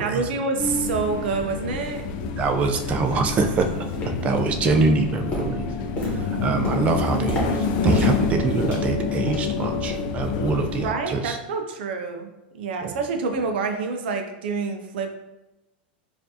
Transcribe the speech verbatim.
That movie was so good, wasn't it? That was, that was, that was genuinely very good. Um, I love how they, they, have, they didn't look like they'd aged much, um, all of the right? actors. That's so true. Yeah, especially Tobey Maguire, he was like doing flip